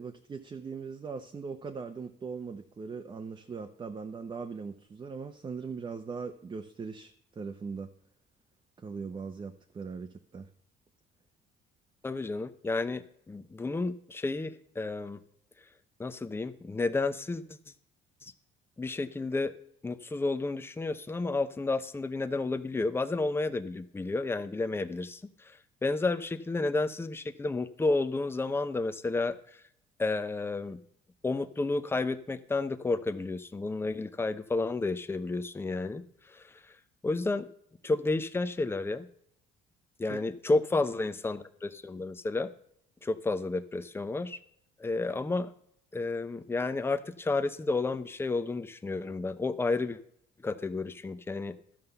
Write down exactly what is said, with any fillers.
vakit geçirdiğimizde aslında o kadar da mutlu olmadıkları anlaşılıyor. Hatta benden daha bile mutsuzlar ama sanırım biraz daha gösteriş tarafında kalıyor bazı yaptıkları hareketler. Tabii canım. Yani bunun şeyi e, nasıl diyeyim? Nedensiz bir şekilde mutsuz olduğunu düşünüyorsun ama altında aslında bir neden olabiliyor. Bazen olmaya da biliyor. Yani bilemeyebilirsin. Benzer bir şekilde nedensiz bir şekilde mutlu olduğun zaman da mesela e, o mutluluğu kaybetmekten de korkabiliyorsun. Bununla ilgili kaygı falan da yaşayabiliyorsun yani. O yüzden çok değişken şeyler ya. Yani çok fazla insan depresyonda mesela. Çok fazla depresyon var. E, ama e, yani artık çaresi de olan bir şey olduğunu düşünüyorum ben. O ayrı bir kategori çünkü yani